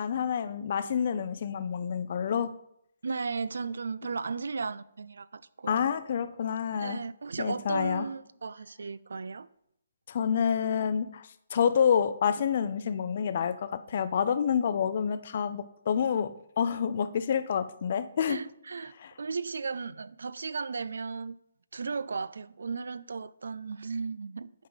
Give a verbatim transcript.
하나의 맛있는 음식만 먹는 걸로? 네, 전 좀 별로 안 질려하는 편이라 가지고. 아, 그렇구나. 네, 혹시 네, 어떤 좋아요. 거 하실 거예요? 저는 저도 맛있는 음식 먹는 게 나을 것 같아요. 맛없는 거 먹으면 다 먹, 너무 어, 먹기 싫을 것 같은데. 음식 시간, 밥 시간 되면 두려울 것 같아요. 오늘은 또 어떤